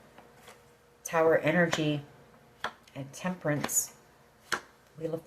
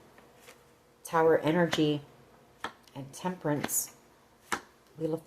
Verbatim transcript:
Tower energy and Temperance. Wheel of